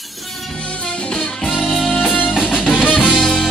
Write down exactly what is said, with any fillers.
(no speech)